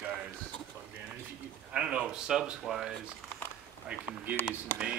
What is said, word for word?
guys plugged in. If you, I don't know, subs wise, I can give you some names.